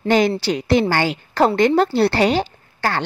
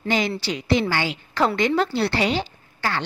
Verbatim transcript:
nên chỉ tin mày không đến mức như thế. Cả